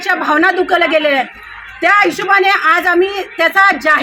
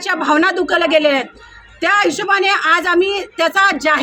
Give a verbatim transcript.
भावना दुखावल्या गेलेल्या आहेत. त्या हिशोबाने आज आम्ही त्याचा जाहीर